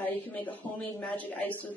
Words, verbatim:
Uh, you can make a homemade magic ice with